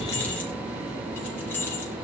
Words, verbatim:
(no speech)